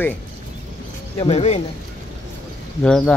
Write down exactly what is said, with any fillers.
Io mi viene.